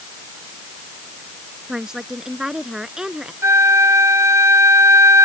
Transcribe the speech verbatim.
French Licton invited her and her